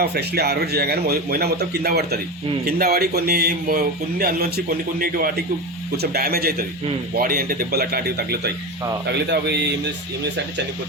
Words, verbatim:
Freshly harvest చేయగానే మొయిన మొత్తం కింద పడుతుంది. కింద పడి కొన్ని కొన్ని అందులోంచి కొన్ని కొన్ని వాటికి కొంచెం డ్యామేజ్ అవుతుంది. బాడీ అంటే దెబ్బలు అట్లాంటివి తగులుతాయి. తగిలితే అవి ఏం ఏం చేస్తాయంటే చనిపోతాయి.